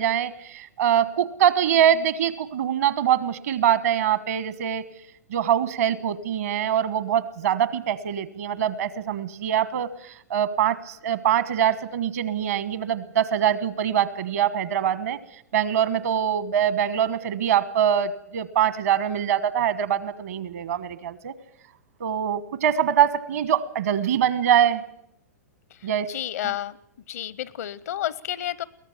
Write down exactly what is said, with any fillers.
जाए अ, कुक का तो ये है देखिए कुक ढूँढना तो बहुत मुश्किल बात है यहाँ पे जैसे जो हाउस हेल्प होती हैं और वो बहुत ज़्यादा भी पैसे लेती हैं मतलब ऐसे समझिए आप अ, पाँच अ, पाँच हज़ार से तो नीचे नहीं आएँगी मतलब दस हज़ार के ऊपर ही बात करिए आप हैदराबाद में। बैंगलोर में तो ब बैंगलोर में फिर भी आप ज पाँच हज़ार में मिल जाता था, हैदराबाद में तो नहीं मिलेगा मेरे ख़्याल से। तो कुछ ऐसा बता सकती हैं जो अ, जल्दी बन जाए? या इस जी अ, जी बिल्कुल, तो उसके लिए तो